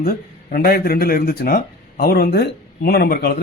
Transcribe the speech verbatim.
வந்து ரெண்டாயிரத்தி ரெண்டுல இருந்துச்சுன்னா அவர் வந்து மூணாம் நம்பர் காலத்துல